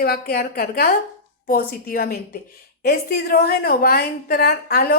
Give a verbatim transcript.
va a quedar cargada positivamente. Este hidrógeno va a entrar al